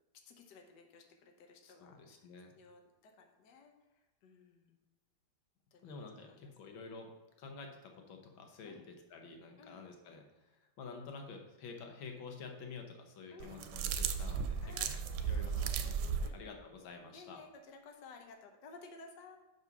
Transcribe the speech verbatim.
き突き詰めて勉強してくれてる人そうでがすね。必要だからね。うん。ほんとでもなんか、にそう思い結構いろいますね。ろ考えてたこととか整理できたり、なんかなんうん。ですかね、ま、なんとなく、へいか並行してやってみようとか、そういう気持ちも出てきたので、結構はい。いろいろ話聞いていただきありがとうございまいえいえ、こした。ちらこそありがとう。頑張ってくださ